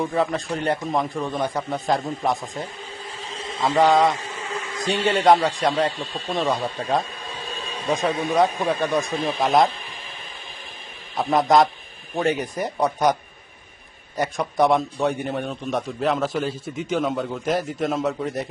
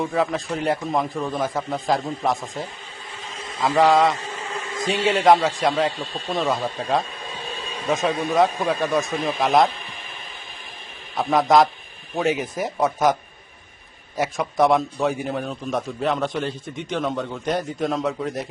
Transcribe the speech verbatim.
গরুটার আপনার শরীরে এখন মাংসের ওজন আছে আপনার চার গুণ প্লাস আছে। আমরা সিঙ্গেলে দাম রাখছি আমরা এক লক্ষ পনেরো হাজার টাকা। দর্শক বন্ধুরা, খুব একটা দর্শনীয় কালার, আপনার দাঁত পড়ে গেছে, অর্থাৎ এক সপ্তাহ বা দশ দিনের মধ্যে নতুন দাঁত উঠবে। আমরা চলে এসেছি দ্বিতীয় নম্বর করতে। দ্বিতীয় নম্বর করে দেখে